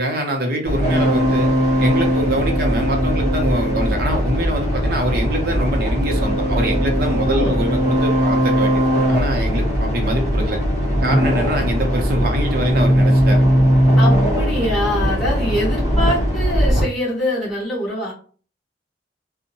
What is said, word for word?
ஆனா அந்த வீட்டு உரிமையாளர் வந்து எங்களுக்கு கவனிக்காம மத்தவங்களுக்கு தான் கவனிச்சாங்க. ஆனா உண்மையில வந்து பார்த்தீங்கன்னா, அவர் எங்களுக்கு தான் ரொம்ப நெருங்கிய சொந்தம். அவர் எங்களுக்கு தான் முதல்ல உரிமை குடுத்து பார்த்துக்க வேண்டியது. ஆனா எங்களுக்கு அப்படி மதிப்பு குடுக்கல. காரணம் என்னன்னா, நாங்க இந்த பரிசு வாங்கிட்டு வரேன்னு அவர் நெனச்சுட்டாரு. அப்படியா? அதாவது எதிர்பார்த்து செய்யறது அது நல்ல உறவா?